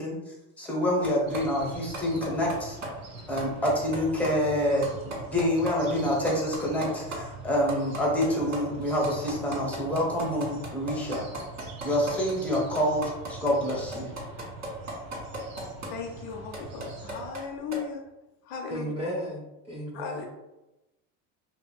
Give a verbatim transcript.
So when we are doing our Houston Connect, um, Atinuke game, when we are doing our Texas Connect, um, Adetu, we have a sister now. So welcome home, Risha. You are saved, you are called. God bless you. Thank you, Holy Ghost. Hallelujah. Hallelujah. Amen. Amen. Hallelujah.